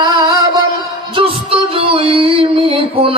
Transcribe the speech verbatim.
Abang justu jui mi kuna